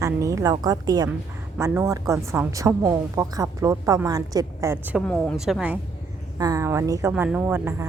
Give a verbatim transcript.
อันนี้เราก็เตรียมมานวดก่อนสองชั่วโมงเพราะขับรถประมาณ เจ็ดแปด ชั่วโมงใช่ไหมอ่าวันนี้ก็มานวดนะคะ